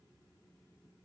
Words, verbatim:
(no speech)